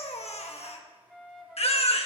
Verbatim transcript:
(no speech)